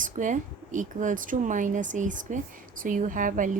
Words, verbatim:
square equals to minus a square. So you have value